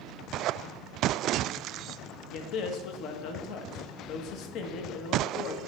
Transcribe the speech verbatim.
Yet this was left untouched, though suspended in the report